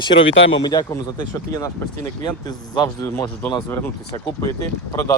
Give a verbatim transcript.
Щиро вітаємо, ми дякуємо за те, що ти є наш постійний клієнт, ти завжди можеш до нас звернутися, купити, продати.